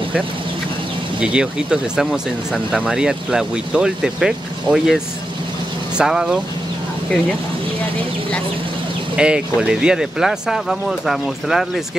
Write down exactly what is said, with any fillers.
Mujer. Llegué, ojitos, estamos en Santa María Tlahuitoltepec. Hoy es sábado. ¿Qué día? Día de plaza. École, día de plaza. Vamos a mostrarles que